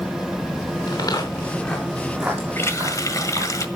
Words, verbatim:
(no speech)